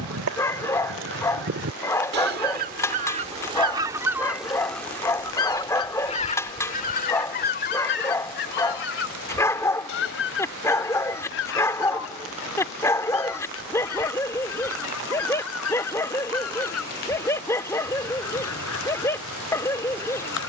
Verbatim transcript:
(no speech)